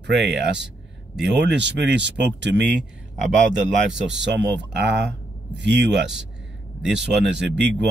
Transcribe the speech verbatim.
prayers, the Holy Spirit spoke to me about the lives of some of our viewers. This one is a big one.